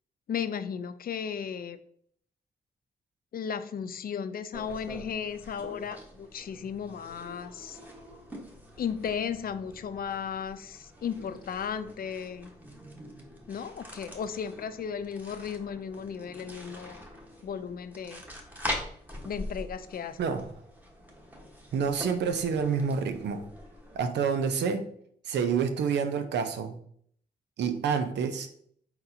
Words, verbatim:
Me imagino que la función de esa O N G es ahora muchísimo más intensa, mucho más importante, ¿no? ¿O qué? ¿O siempre ha sido el mismo ritmo, el mismo nivel, el mismo volumen de, de entregas que hacen? No, no siempre ha sido el mismo ritmo. Hasta donde sé, se ha ido estudiando el caso y antes